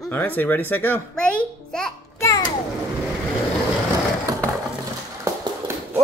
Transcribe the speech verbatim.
Mm-hmm. All right, say ready, set, go. Ready, set, go.